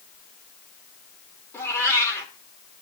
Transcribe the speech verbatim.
(no speech)